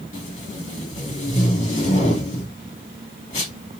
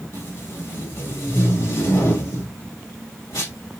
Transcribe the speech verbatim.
(no speech)